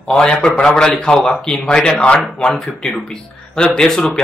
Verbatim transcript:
और यहाँ पर बड़ा बड़ा लिखा होगा कि invite and earn one fifty rupees, मतलब डेढ़ सौ रुपया